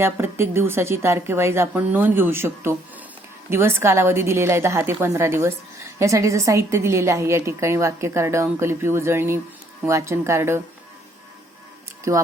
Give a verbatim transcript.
या प्रत्येक दिवसाची तारखेवाईज आपण नोंद घेऊ शकतो. दिवस कालावधी दिलेला आहे दहा ते पंधरा दिवस. यासाठीचं साहित्य दिलेलं आहे या ठिकाणी. वाक्य कार्ड, अंकलिपी, उजळणी, वाचन कार्ड,